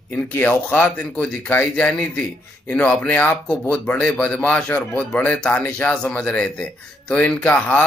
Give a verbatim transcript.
इनकी औकात इनको दिखाई जानी थी। इन्हों अपने आप को बहुत बड़े बदमाश और बहुत बड़े तानिशाह समझ रहे थे। तो इनका हाल